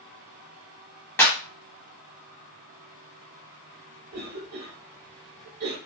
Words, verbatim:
(no speech)